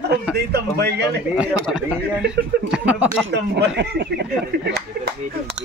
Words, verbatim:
Update tambay ka na. Update tambay.